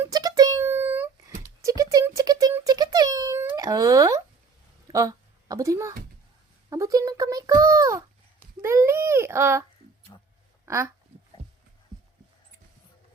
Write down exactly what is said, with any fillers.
จิกจิงจิกจิงจิกจิงจิกจิงOh, oh, abutin mo. Abutin mo kamay ko. Dali. Oh. Ah.